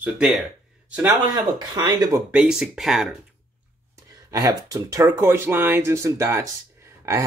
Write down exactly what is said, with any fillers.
So there. So now I have a kind of a basic pattern. I have some turquoise lines and some dots.